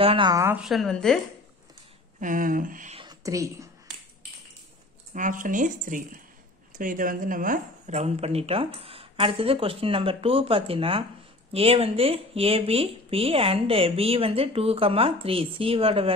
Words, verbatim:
Option வந்து three. Option is three. So இதை வந்து நம்ம ரவுண்ட் பண்ணிட்டோம். அடுத்தது கொஸ்டின் நம்பர் டூ பார்த்தீங்கன்னா ஏ வந்து ஏபிபி அண்ட் பி வந்து டூ கமா த்ரீ, சியோட